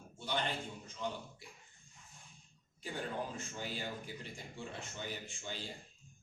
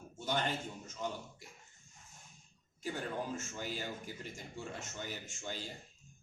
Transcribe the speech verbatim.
وده عادي ومش غلط. اوكي كبر العمر شويه وكبرت الجرأة شويه بشويه،